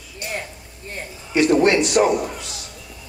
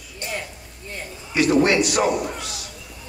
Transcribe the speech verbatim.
is to win souls.